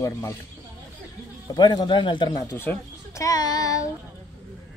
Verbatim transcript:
normal. E poi ne incontrare in alternatuto. Ciao!